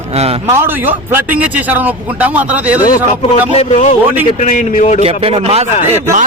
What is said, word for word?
మావాడు ఫ్లట్టింగ్ చేశాడని ఒప్పుకుంటాము. ఆ తర్వాత ఏదో